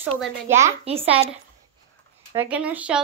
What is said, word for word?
Show them anything. Yeah, you said we're gonna show